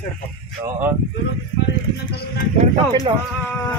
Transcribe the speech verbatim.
Oo. Pero papel, oh.